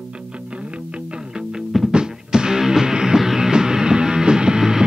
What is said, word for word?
(no speech)